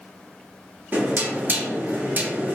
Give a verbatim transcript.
(no speech)